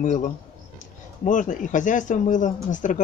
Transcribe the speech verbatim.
мыло. Можно и хозяйство мыло настрогать.